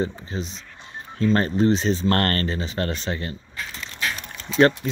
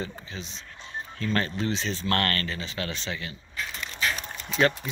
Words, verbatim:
Because he might lose his mind in about a second. Yep.